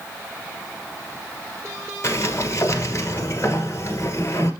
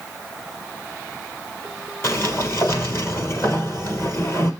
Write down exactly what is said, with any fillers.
(no speech)